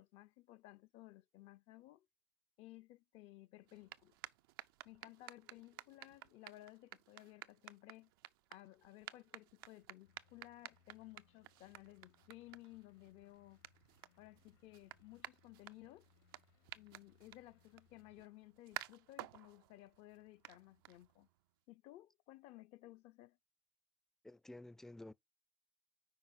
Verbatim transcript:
los más importantes o de los que más hago es este ver películas. Me encanta ver películas y la verdad es de que estoy abierta siempre a, a ver cualquier tipo de película. Tengo muchos canales de streaming donde veo ahora sí que muchos contenidos y es de las cosas que mayormente disfruto y que me gustaría poder dedicar más tiempo. ¿Y tú? Cuéntame, ¿qué te gusta hacer? Entiendo, entiendo.